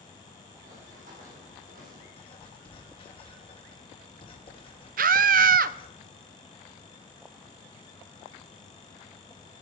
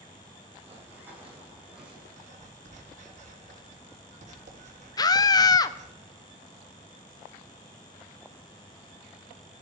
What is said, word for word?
(no speech)